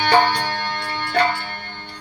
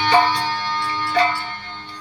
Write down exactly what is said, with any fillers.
(no speech)